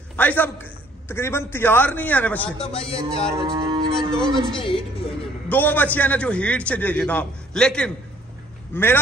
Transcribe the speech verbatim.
भाई साहब तकरीबन तैयार नहीं है बच्चे तो भाई ये चार बच्चे दो बच्चे हीट भी होंगे दो बच्चे ने जो हीट से दे जनाब। लेकिन मेरा